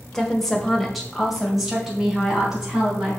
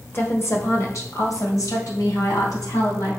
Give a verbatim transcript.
Stefan Stepanich also instructed me how I ought to tell of my